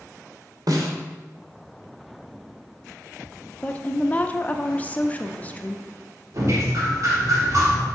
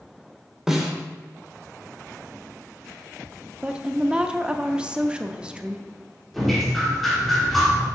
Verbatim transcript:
But in the matter of our social history,